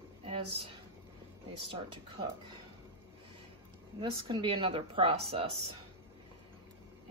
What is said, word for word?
as they start to cook. This can be another process.